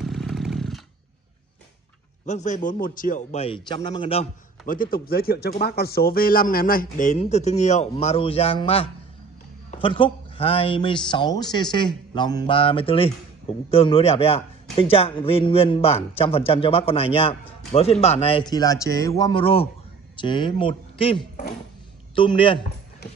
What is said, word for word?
Vâng, V bốn một triệu bảy trăm năm mươi ngàn đồng. Vâng, tiếp tục giới thiệu cho các bác con số V năm ngày hôm nay đến từ thương hiệu Maruyama. Phân khúc hai mươi sáu xê xê, lòng ba mươi tư ly, cũng tương đối đẹp đấy ạ. Tình trạng zin nguyên bản một trăm phần trăm cho bác con này nha. Với phiên bản này thì là chế Wamaro, chế một kim, tum niên.